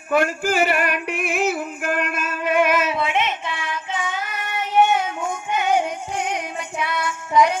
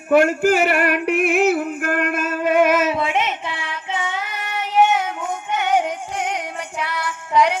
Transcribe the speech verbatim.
கொளுத்துறாண்டி உங்கனவே